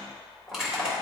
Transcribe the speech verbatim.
(no speech)